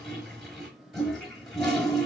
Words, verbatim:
(no speech)